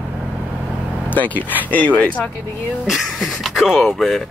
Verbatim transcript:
Thank you. Anyway, talking to you. Come on, man.